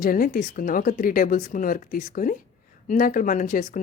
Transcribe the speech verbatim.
గింజల్ని తీసుకుందాం. ఒక త్రీ టేబుల్ స్పూన్ వరకు తీసుకొని ఇందాక మనం చేసుకున్న